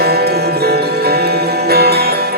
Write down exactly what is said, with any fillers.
(no speech)